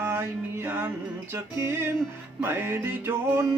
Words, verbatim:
มีอันจะกินไม่ได้จน